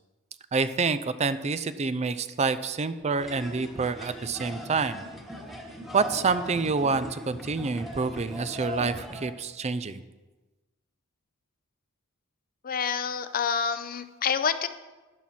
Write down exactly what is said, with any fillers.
I think authenticity makes life simpler and deeper at the same time. What's something you want to continue improving as your life keeps changing? Well, um, I want to